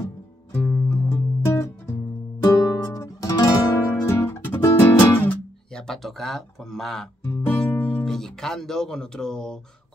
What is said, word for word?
Ya para tocar, pues más pellizcando con otro,